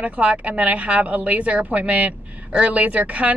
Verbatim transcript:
o'clock, and then I have a laser appointment or a laser con